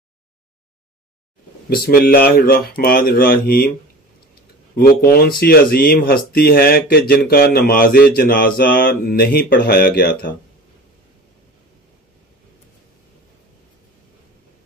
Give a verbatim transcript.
बिस्मिल्लाहिर्रहमानिर्रहीम। वो कौन सी अजीम हस्ती है कि जिनका नमाज जनाजा नहीं पढ़ाया गया था?